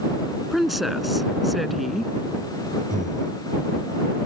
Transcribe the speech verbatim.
"Princess," said he.